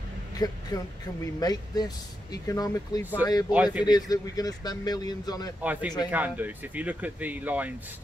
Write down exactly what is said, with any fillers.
Can, can, can we make this economically viable so if it is we, that we're going to spend millions on it? I think we can do. So if you look at the lines